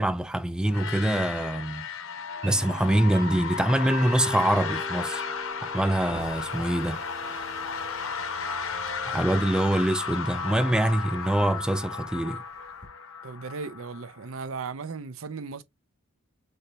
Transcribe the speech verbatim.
مع محاميين وكده، بس محاميين جامدين. اتعمل منه نسخة عربي في مصر، عملها اسمه ايه ده، الواد اللي هو الاسود ده. المهم يعني ان هو مسلسل خطير يعني. طب ده رايق ده والله. انا على عامة الفن المصري